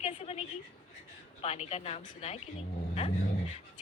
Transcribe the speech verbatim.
कैसे बनेगी? पानी का नाम सुना है कि नहीं? हा?